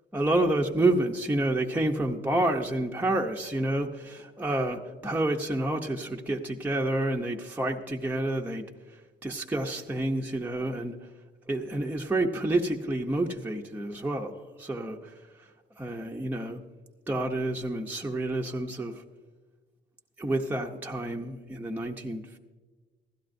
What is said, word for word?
A lot of those movements, you know, they came from bars in Paris, you know. Uh, poets and artists would get together and they'd fight together, they'd discuss things, you know, and it, and it's very politically motivated as well. So, uh, you know, Dadaism and Surrealisms of, with that time in the nineteen